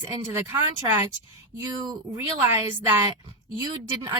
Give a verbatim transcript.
into the contract, you realize that you didn't